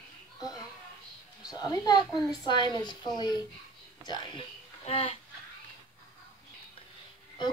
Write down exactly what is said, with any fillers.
Uh-oh. So I'll be back when the slime is fully done. Ah.